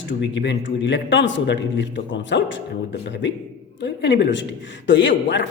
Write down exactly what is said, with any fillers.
to be given to electrons so that it leaves the comes out and with the having the any velocity. So a work